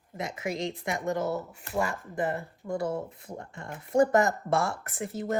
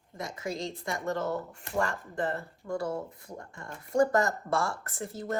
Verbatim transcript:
that creates that little flap, the little uh, flip up box, if you will.